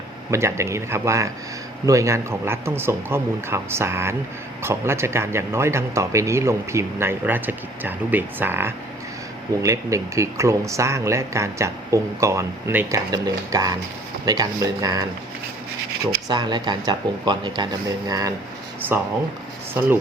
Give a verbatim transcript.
บัญญัติอย่างนี้นะครับว่าหน่วยงานของรัฐต้องส่งข้อมูลข่าวสารของราชการอย่างน้อยดังต่อไปนี้ลงพิมพ์ในราชกิจจานุเบกษาวงเล็บหนึ่งคือโครงสร้างและการจัดองค์กรในการดำเนินการในการดำเนินงานโครงสร้างและการจัดองค์กรในการดำเนินงานสองสรุป